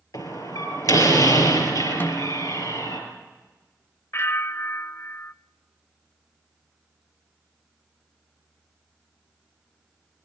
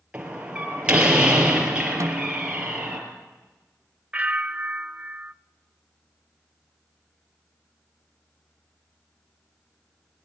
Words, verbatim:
(no speech)